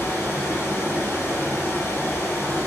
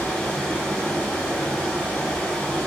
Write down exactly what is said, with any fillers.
(no speech)